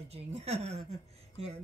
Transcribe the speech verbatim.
Yeah.